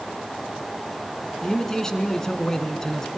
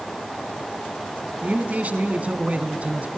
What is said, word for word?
The invitation nearly took away the lieutenant's